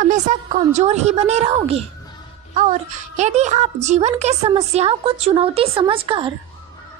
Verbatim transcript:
हमेशा कमजोर ही बने रहोगे। और यदि आप जीवन के समस्याओं को चुनौती समझकर